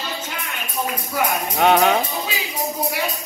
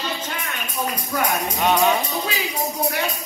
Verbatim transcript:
on Friday. Uh-huh. But we ain't gonna go there.